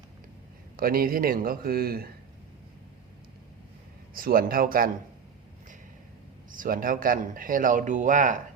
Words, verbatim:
กรณีที่หนึ่งก็คือส่วนเท่ากันส่วนเท่ากันให้เราดูว่า